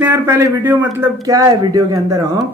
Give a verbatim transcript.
यार पहले वीडियो मतलब क्या है वीडियो के अंदर हम